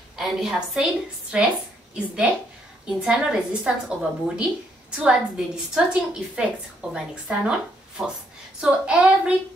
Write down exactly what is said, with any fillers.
And we have said stress is the internal resistance of a body towards the distorting effects of an external force. So every